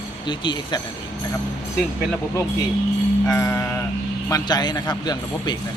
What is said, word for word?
หรือ จี เอ็กซ์ แซด นั่นเองนะครับซึ่งเป็นระบบร่มที่มั่นใจนะครับเรื่องระบบเบรกนะ